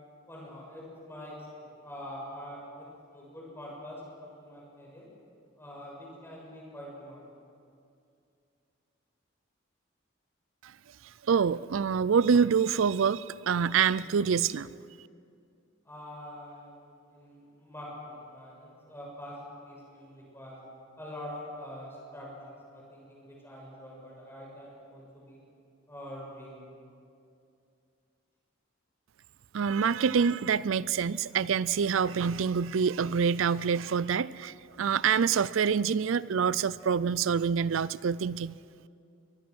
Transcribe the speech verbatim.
one, uh, it's my uh, uh, it's a good podcast of my career, uh, which can be quite long. Oh, uh, what do you do for work? Uh, I'm curious now. Uh, in marketing, uh, it's uh, fast-paced and requires a lot of uh, strategies uh, thinking, which I enjoy, but I can also be uh, draining. Uh, marketing, that makes sense. I can see how painting would be a great outlet for that. Uh, I'm a software engineer, lots of problem solving and logical thinking.